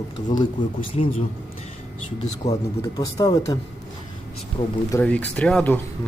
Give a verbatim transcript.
Тобто велику якусь лінзу сюди складно буде поставити. Спробую Dravix Triad.